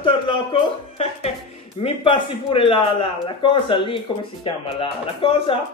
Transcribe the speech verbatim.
Loco. Mi passi pure la, la, la cosa lì, come si chiama? La, la cosa